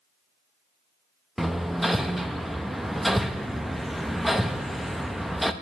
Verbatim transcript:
(no speech)